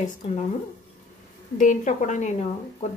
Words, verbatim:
వేసుకున్నాము. దీంట్లో కూడా నేను కొద్ది